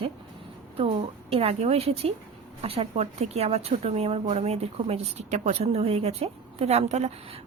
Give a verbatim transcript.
করতে। তো এর আগেও এসেছি, আসার পর থেকে আবার ছোটো মেয়ে আমার বড়ো মেয়েদের খুব ম্যাজেস্টিকটা পছন্দ হয়ে গেছে। তো রামতলা